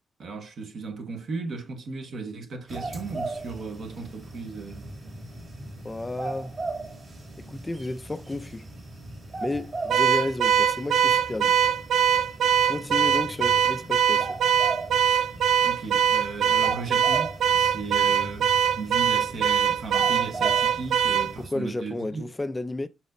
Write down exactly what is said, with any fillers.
Alors, je suis un peu confus. Dois-je continuer sur les expatriations ou sur euh, votre entreprise? euh Ah, écoutez, vous êtes fort confus. Mais vous avez raison, car c'est moi qui me suis perdu. Continuez donc sur l'expatriation. Ok. Euh, alors, le Japon, c'est euh, une ville assez, enfin, un pays assez atypique euh, par Pourquoi son le mode de Japon? vie. Êtes-vous fan d'animé?